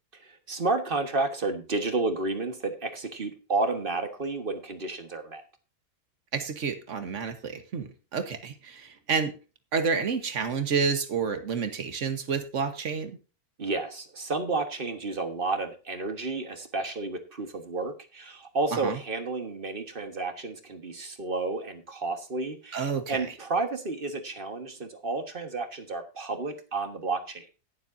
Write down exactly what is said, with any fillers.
Smart contracts are digital agreements that execute automatically when conditions are met. Execute automatically. Hmm. Okay. And are there any challenges or limitations with blockchain? Yes, some blockchains use a lot of energy, especially with proof of work. Uh Also, huh. handling many transactions can be slow and costly. And Okay. privacy is a challenge since all transactions are public on the blockchain.